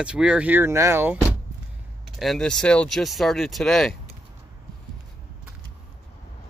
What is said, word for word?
We are here now, and this sale just started today.